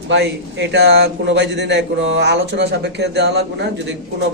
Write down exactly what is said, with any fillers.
ভাই এটা কোনো ভাই যদি নেয় কোনো আলোচনা সাপেক্ষে দেওয়া লাগবে না, যদি কোনো